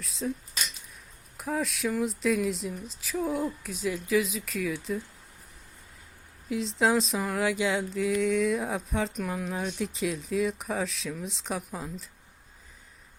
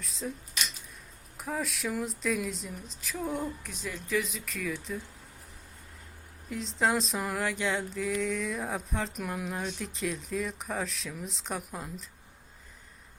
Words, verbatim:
Karşımız denizimiz çok güzel gözüküyordu. Bizden sonra geldi, apartmanlar dikildi, karşımız kapandı.